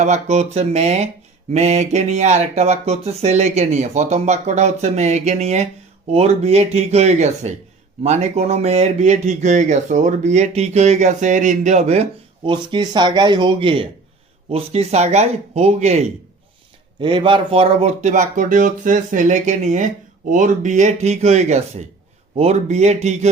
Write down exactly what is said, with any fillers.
বাক্য হচ্ছে মেয়ে, মেয়েকে নিয়ে, আরেকটা বাক্য হচ্ছে ছেলেকে নিয়ে। প্রথম বাক্যটা হচ্ছে মেয়েকে নিয়ে, ওর বিয়ে ঠিক হয়ে গেছে, মানে কোনো মেয়ের বিয়ে ঠিক হয়ে গেছে, ওর বিয়ে ঠিক হয়ে গেছে এর হিন্দি হবে উসকি সাগাই হো গিয়ে, উসকি সাগাই হো গেই। এবার পরবর্তী বাক্যটি হচ্ছে ছেলেকে নিয়ে, ওর বিয়ে ঠিক হয়ে গেছে, ওর বিয়ে ঠিক